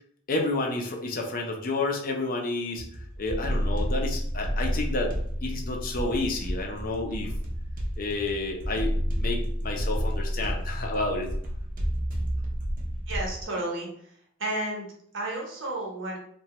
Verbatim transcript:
Everyone is is a friend of yours. Everyone is uh, I don't know. That is I, I think that it's not so easy. I don't know if uh, I make myself understand about it. Yes, totally. And I also want